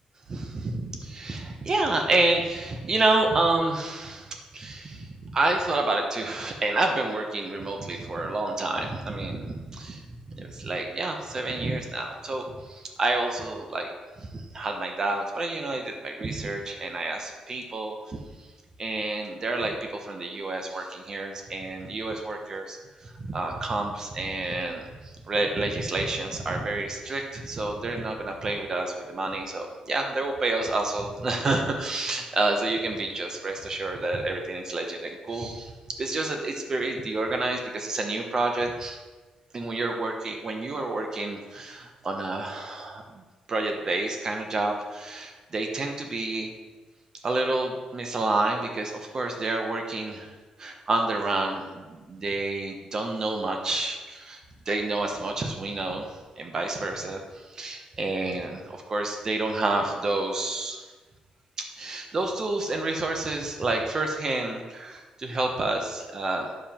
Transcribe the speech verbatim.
Yeah, and you know, um, I thought about it too, and I've been working remotely for a long time. I mean, it's like yeah, seven years now. So I also like had my doubts, but you know, I did my research and I asked people, and there are like people from the U S working here, and U S workers uh, comps and re- legislations are very strict, so they're not gonna play with us with the money. So yeah, they will pay us also. uh, so you can be just rest assured that everything is legit and cool. It's just that it's very deorganized because it's a new project, and when you're working when you are working on a project based kind of job, they tend to be a little misaligned because of course they're working on the run. They don't know much. They know as much as we know, and vice versa. And of course, they don't have those those tools and resources like firsthand to help us. Uh,